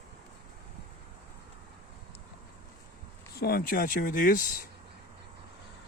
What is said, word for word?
Son çerçevedeyiz.